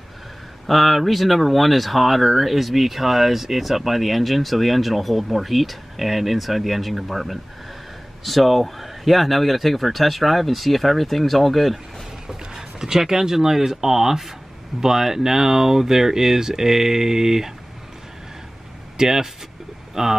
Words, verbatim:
Uh, reason number one is hotter is because it's up by the engine, so the engine will hold more heat and inside the engine compartment. So yeah, now we got to take it for a test drive and see if everything's all good. The check engine light is off, but now there is a def uh,